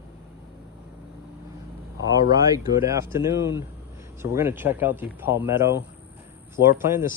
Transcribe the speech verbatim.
All right, good afternoon. So we're gonna check out the Palmetto floor plan. This